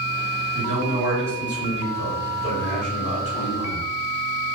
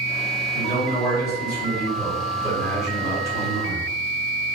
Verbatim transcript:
We don't know our distance from the depot, but imagine about twenty miles.